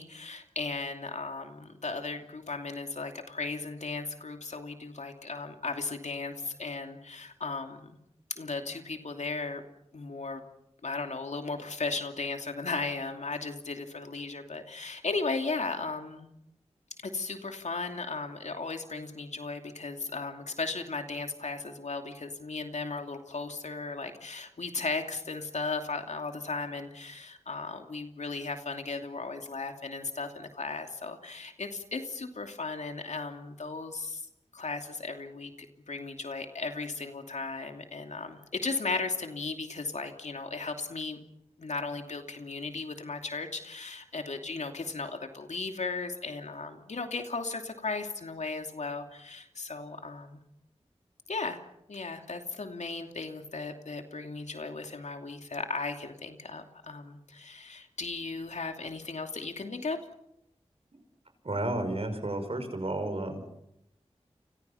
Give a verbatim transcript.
and um, the other group I'm in is like a praise and dance group. So we do like um, obviously dance, and um, the two people there more. I don't know, a little more professional dancer than I am. I just did it for the leisure, but anyway, yeah. Um, it's super fun. Um, it always brings me joy because, um, especially with my dance class as well, because me and them are a little closer. Like we text and stuff a- all the time, and uh, we really have fun together. We're always laughing and stuff in the class, so it's it's super fun. And um, those classes every week bring me joy every single time. And um, it just matters to me because, like, you know, it helps me not only build community within my church, uh, but you know, get to know other believers, and um, you know, get closer to Christ in a way as well. So um, yeah, yeah, that's the main things that that bring me joy within my week that I can think of. Um, do you have anything else that you can think of? Wow, yes. Well, first of all, uh,